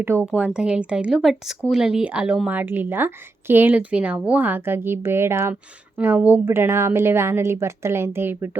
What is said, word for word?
ಬಿಟ್ಟು ಹೋಗು ಅಂತ ಹೇಳ್ತಾ ಇದ್ಲು. ಬಟ್ ಸ್ಕೂಲಲ್ಲಿ ಅಲೋ ಮಾಡಲಿಲ್ಲ. ಕೇಳಿದ್ವಿ ನಾವು, ಹಾಗಾಗಿ ಬೇಡ ಹೋಗ್ಬಿಡೋಣ ಆಮೇಲೆ ವ್ಯಾನಲ್ಲಿ ಬರ್ತಾಳೆ ಅಂತ ಹೇಳ್ಬಿಟ್ಟು